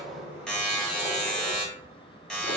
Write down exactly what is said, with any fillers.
(no speech)